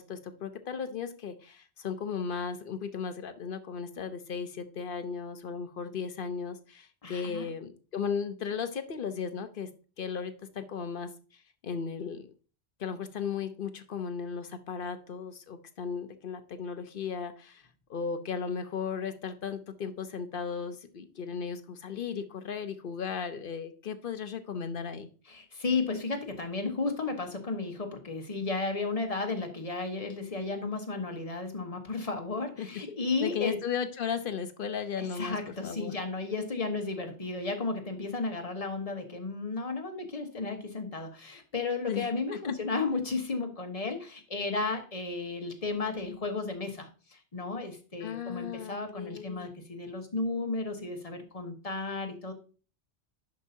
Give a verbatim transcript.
todo esto, pero, ¿qué tal los niños que son como más un poquito más grandes, no? Como en esta edad de seis, siete años, o a lo mejor diez años, Ajá. que como entre los siete y los diez, ¿no? Que es que el ahorita están como más en el que a lo mejor están muy mucho como en los aparatos, o que están de que en la tecnología, o que a lo mejor estar tanto tiempo sentados y quieren ellos como salir y correr y jugar, eh, ¿qué podrías recomendar ahí? Sí, pues fíjate que también justo me pasó con mi hijo, porque sí, ya había una edad en la que ya ya él decía: "Ya no más manualidades, mamá, por favor". De Y, que ya eh estuve ocho horas en la escuela, ya no más, por Exacto, sí, favor. ya no, y esto ya no es divertido, ya como que te empiezan a agarrar la onda de que: "Mm, no, nada más me quieres tener aquí sentado". Pero lo que a mí me funcionaba muchísimo con él era el tema de juegos de mesa, ¿no? Este, como Ah, empezaba con el tema de okey. que si de los números y de saber contar y todo